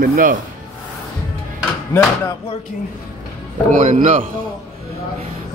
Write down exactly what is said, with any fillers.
Enough. Now not working. Going enough.